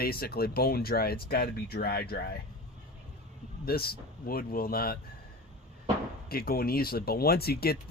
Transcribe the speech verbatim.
basically bone dry. It's got to be dry dry. This wood will not get going easily, but once you get